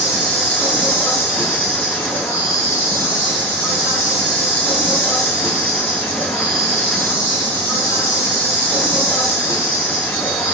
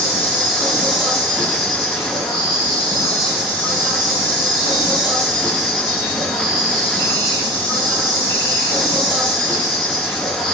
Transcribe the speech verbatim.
(no speech)